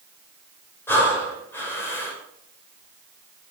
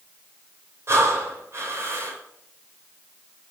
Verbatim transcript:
(no speech)